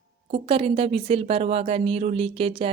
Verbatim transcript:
ಕುಕ್ಕರಿಂದ whistle ಬರುವಾಗ ನೀರು leakage